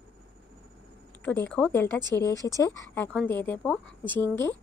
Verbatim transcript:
তো দেখো তেলটা ছেড়ে এসেছে, এখন দিয়ে দেব ঝিঙে